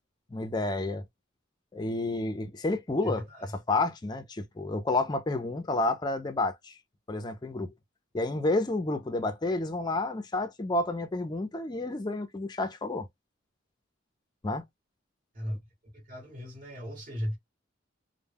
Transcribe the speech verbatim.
uma ideia. E, e se ele É pula essa verdade. parte, né? Tipo, eu coloco uma pergunta lá para debate, por exemplo, em grupo. E aí, em vez do grupo debater, eles vão lá no chat e botam a minha pergunta e eles veem o que o chat falou, né? É, não, é complicado mesmo, né? Ou seja,